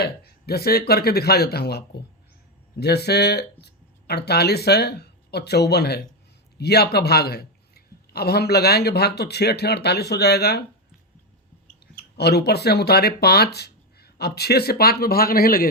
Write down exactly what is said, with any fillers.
जैसे करके दिखा देता हूँ आपको। जैसे अड़तालीस है और चौवन है, ये आपका भाग है। अब हम लगाएंगे भाग तो छः अठे अड़तालीस हो जाएगा और ऊपर से हम उतारे पाँच। अब छः से पाँच में भाग नहीं लगेगा।